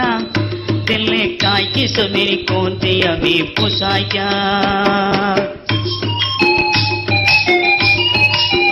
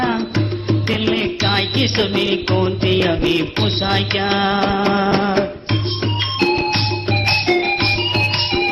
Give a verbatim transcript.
Telekai kisomiri konti ami pusaya